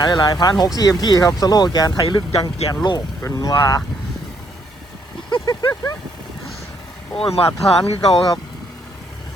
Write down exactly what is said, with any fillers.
หลายพันหก ซี เอ็ม ที ครับสโลแกนไทยลึกยังแกนโลกเป็นว่า โอ้ยมาทานคือเก่าครับ